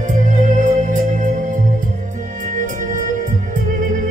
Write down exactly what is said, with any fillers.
(no speech)